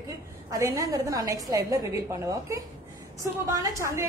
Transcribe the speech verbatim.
அது என்னங்கறது நான் நெக்ஸ்ட் லைவ்ல ரிவீல் பண்ணுவேன். ஓகே, சூப்பரான சந்திர